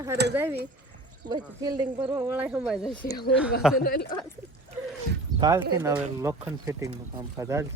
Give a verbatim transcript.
હરજ આવી પછી ફિલ્ડિંગ કરવા વાળા સમાઈ જશે કાલથી હવે લોખંડ ફિટિંગ નું કામ કાજ